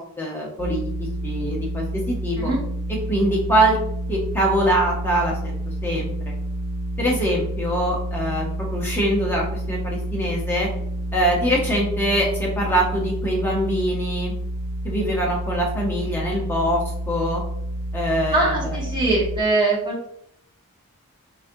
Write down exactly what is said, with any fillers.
politici di qualsiasi tipo Mh-mh. e quindi qualche cavolata la sento sempre. Per esempio, ehm, proprio uscendo dalla questione palestinese, ehm, di recente si è parlato di quei bambini che vivevano con la famiglia nel bosco, Ah, sì, ehm sì, ehm, qual